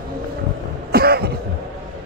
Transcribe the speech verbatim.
(no speech)